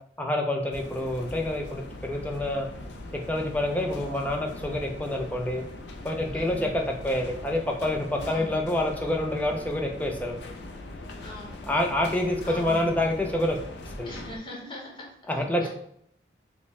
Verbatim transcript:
ఆహార కొలతలు ఇప్పుడు ఉంటాయి కదా! ఇప్పుడు పెరుగుతున్న టెక్నాలజీ పరంగా ఇప్పుడు మా నాన్నకి షుగర్ ఎక్కువుందనుకోండి, కొంచెం టీలో చక్కెర తక్కువేయాలి. అదే పక్కన పక్కన ఇంట్లోకి వాళ్ళకి షుగర్ ఉండదు కాబట్టి షుగర్ ఎక్కువేస్తారు. ఆ ఆ టీ తీసుకొచ్చి మా నాన్న తాగితే షుగర్ వస్తది. అట్లా